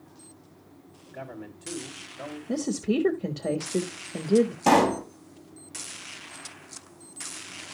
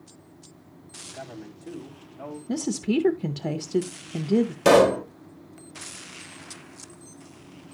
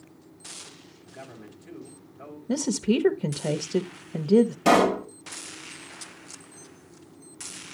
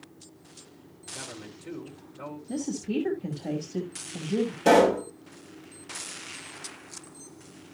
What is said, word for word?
Missus Peterkin tasted and did